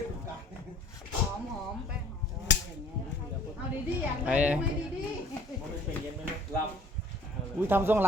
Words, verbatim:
หอมหอมแป้งหอมเอาดีๆอย่างนี้ไม่ดีๆอุ้ยทำทรง